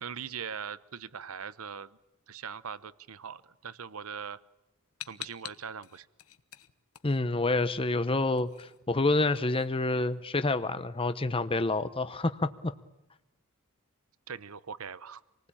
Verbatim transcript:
能理解自己的孩子的想法都挺好的，但是我的很不幸，我的家长不是。嗯，我也是，有时候我回国那段时间就是睡太晚了，然后经常被唠叨。这你都活该吧？